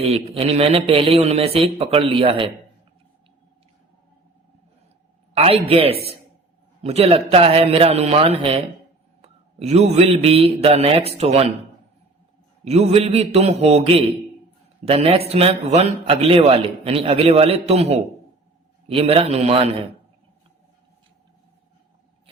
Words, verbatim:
एक, यानी मैंने पहले ही उनमें से एक पकड़ लिया है। आई गेस, मुझे लगता है, मेरा अनुमान है। You will be the next one, you will be तुम होगे, द नेक्स्ट में वन अगले वाले, यानी अगले वाले तुम हो, ये मेरा अनुमान है।